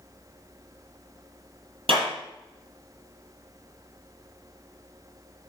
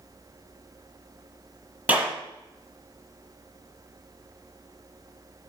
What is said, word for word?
(no speech)